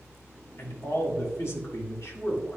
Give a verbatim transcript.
And all the physically mature ones